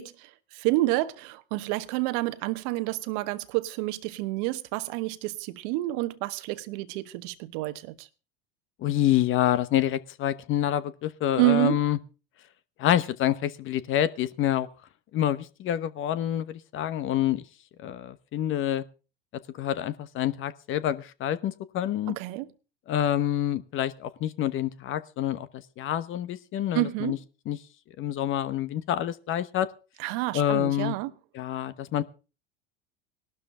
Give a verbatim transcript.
findet. Und vielleicht können wir damit anfangen, dass du mal ganz kurz für mich definierst, was eigentlich Disziplin und was Flexibilität für dich bedeutet. Ui, ja, das sind ja direkt zwei Knallerbegriffe. Mhm. Ähm, ja, ich würde sagen, Flexibilität, die ist mir auch immer wichtiger geworden, würde ich sagen. Und ich, äh, finde, dazu gehört einfach, seinen Tag selber gestalten zu können. Okay. Ähm, vielleicht auch nicht nur den Tag, sondern auch das Jahr so ein bisschen, ne, dass man Mhm. nicht nicht im Sommer und im Winter alles gleich hat. Ah, spannend, Ähm, ja. ja, dass man